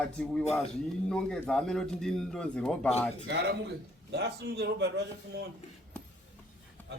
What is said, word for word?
ati uiwa zvinongedza amenoti ndinonzi Robert. Gara muke. Ngasunge Robert wacho fumono.